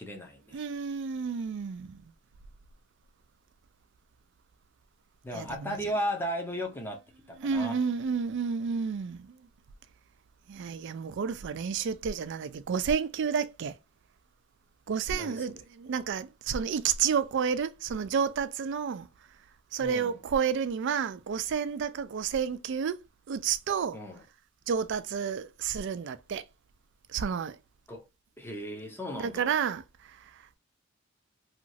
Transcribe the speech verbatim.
きれないね。うーんでも当たりはだいぶ良くなってきたかな。うんうんうんうんうんいやいやもうゴルフは練習っていうじゃんなんだっけごせん球だっけごせんなんかその域地を超えるその上達のそれを超えるにはごせんだかごせん球打つと上達するんだってそのへえそうなんだだから